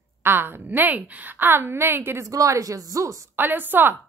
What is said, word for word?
Amém? Amém, queridos. Glória a Jesus. Olha só.